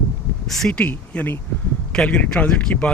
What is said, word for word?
city यानी Calgary transit की बात